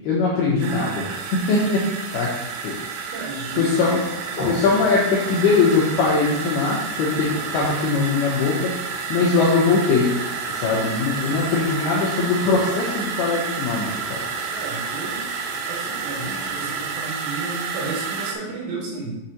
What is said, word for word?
Eu não aprendi nada. Tá? Foi só, foi só uma época que, beleza, eu parei de fumar, porque estava queimando minha boca, mas logo eu voltei. Sabe? Eu não aprendi nada sobre o processo de parar de fumar. Cara. É, parece que você aprendeu sim.